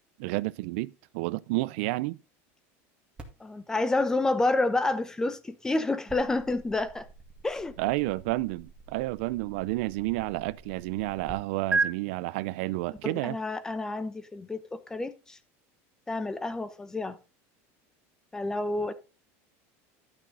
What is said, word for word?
غدا في البيت، هو ده طموحي يعني؟ اه انت عايز عزومة بره بقى بفلوس كتير وكلام من ده. ايوه يا فندم، ايوه يا فندم، وبعدين اعزميني على اكل، اعزميني على قهوه، اعزميني على حاجه حلوه بص كده يعني. انا انا عندي في البيت اوكاريتش تعمل قهوة فظيعة. فلو